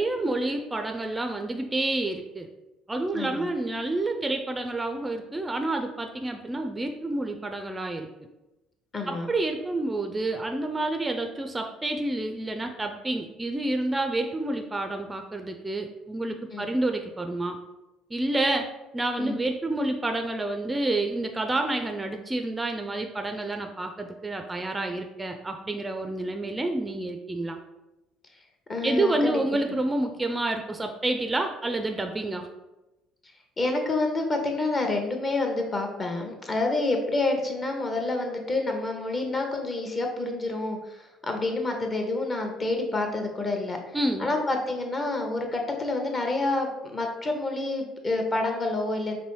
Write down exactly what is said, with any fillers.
மொழி படங்கள்லாம் வந்துகிட்டே இருக்கு. அதுவும் இல்லாம ஆமா. நல்ல திரைப்படங்களாவும் இருக்கு. ஆனா அது பார்த்தீங்க அப்டின்னா, வேற்று மொழி படங்களா இருக்கு. ஆமா. அப்படி இருக்கும்போது, அந்த மாதிரி ஏதாச்சும் சப்டைட்டில் இல்லன்னா டப்பிங் இது இருந்தா வேற்று மொழி பாடம் பார்க்கறதுக்கு உங்களுக்கு ம். பரிந்துரைக்கப்படுமா? இல்ல நான் வந்து ம். வேற்று மொழி படங்கள வந்து இந்த கதாநாயகன் நடிச்சிருந்தா, இந்த மாரி படங்கள்லாம் நான் பார்க்கறதுக்கு நான் தயாரா இருக்கேன். அப்படிங்கிற ஒரு நிலைமையில நீங்க இருக்கீங்களா? ஆ எது வந்து கண்டிப்பா. உங்களுக்கு ரொம்ப முக்கியமா இருக்கும்? சப்டைட்டிலா அல்லது டப்பிங்கா? எனக்கு வந்து பார்த்தீங்கன்னா, நான் ரெண்டுமே வந்து பார்ப்பேன். அதாவது எப்படி ஆயிடுச்சுன்னா, முதல்ல வந்துட்டு நம்ம மொழின்னா கொஞ்சம் ஈஸியா புரிஞ்சிரும் அப்படின்னு மத்தது எதுவும் நான் தேடி பார்த்தது கூட இல்ல. ம். ஆனா பார்த்தீங்கன்னா, ஒரு கட்டத்தில வந்து நெறையா மற்ற மொழி அ படங்களோ, இல்ல